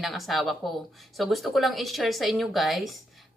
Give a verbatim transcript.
ng asawa ko. So gusto ko lang i-share sa inyo guys